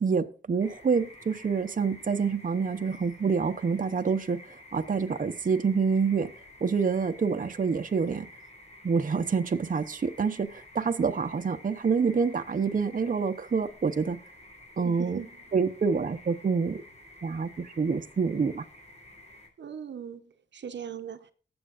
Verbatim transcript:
也不会就是像在健身房那样就是很无聊，可能大家都是，啊，戴着个耳机听听音乐，我就觉得对我来说也是有点无聊，坚持不下去。但是搭子的话好像，哎，还能一边打一边，哎，唠唠嗑，我觉得，嗯，对对我来说更加就是有吸引力吧。嗯，是这样的。